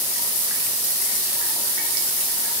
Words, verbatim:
(no speech)